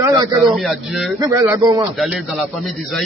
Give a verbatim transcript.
D'aller dans la famille d'Isaïe.